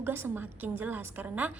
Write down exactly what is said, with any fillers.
juga semakin jelas karena